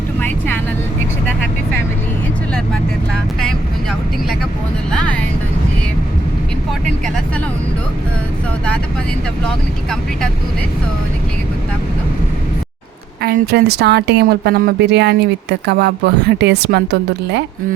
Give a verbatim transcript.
To my channel ಯಕ್ಷದ happy family ಎಂಚುಲ್ಲರ್ ಮಾತಿರಲ್ಲ time ಒಂಜಿ outing ಲೆಕ್ಕ ಪೋನುಲ್ಲ and ಒಂಜಿ ಇಂಪಾರ್ಟೆಂಟ್ ಕೆಲಸ ಎಲ್ಲ ಉಂಡು ಸೊ ದಾದಪ್ಪ ಇಂಥ ಬ್ಲಾಗ್ ನಿಕ್ಲಿ ಕಂಪ್ಲೀಟ್ ಆಗ್ತದೆ ಸೊ ನಿಕ್ಲಿಗೆ ಗೊತ್ತಾಗ್ತದೆ. ಆ್ಯಂಡ್ ಫ್ರೆಂಡ್ಸ್ ಸ್ಟಾರ್ಟಿಂಗ್ ಮುಲ್ಪ ನಮ್ಮ ಬಿರಿಯಾನಿ ವಿತ್ ಕಬಾಬ್ ಟೇಸ್ಟ್ ಮಂತೊಂದುಲ್ಲೆ